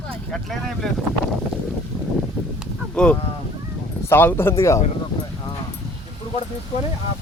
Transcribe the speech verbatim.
ఎట్లయినా ఏం లేదు. సాగుతుందిగా ఇప్పుడు కూడా తీసుకొని